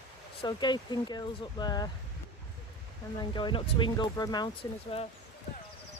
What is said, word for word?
So Gaping Gills up there, and then going up to Ingleborough Mountain as well.